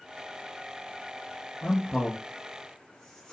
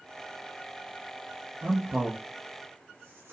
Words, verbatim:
Somehow